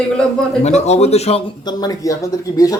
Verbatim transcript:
এগুলো বলে মানে অবৈধ সন্তান মানে কি আপনাদের কি বিয়ে